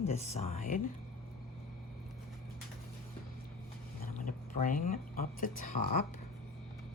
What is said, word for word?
this side. Then I'm going to bring up the top.